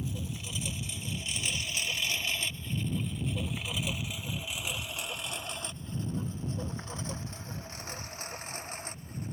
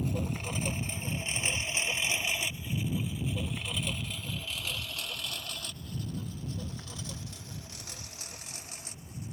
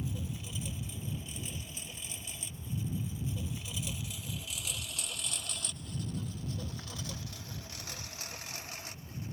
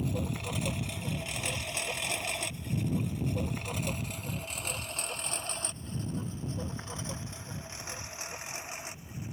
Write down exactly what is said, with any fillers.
(no speech)